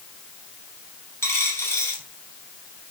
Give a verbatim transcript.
(no speech)